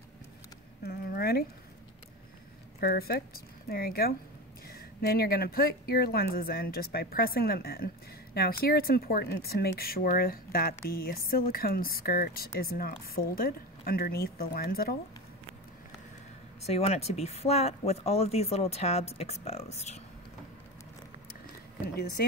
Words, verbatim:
Alrighty. Perfect. There you go. Then you're going to put your lenses in just by pressing them in. Now here it's important to make sure that the silicone skirt is not folded underneath the lens at all. So you want it to be flat with all of these little tabs exposed. Going to do the same